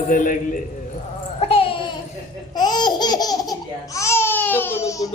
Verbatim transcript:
लागले